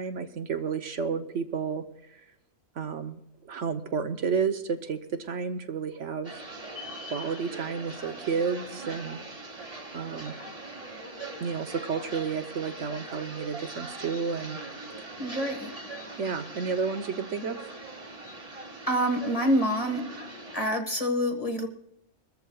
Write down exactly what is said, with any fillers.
I think it really showed people um, how important it is to take the time to really have quality time with their kids. And um, you know, so culturally I feel like that one probably made a difference too. And great. Yeah. Any other ones you can think of? Um, my mom absolutely